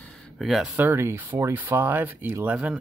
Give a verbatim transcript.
We got thirty, forty-five, eleven,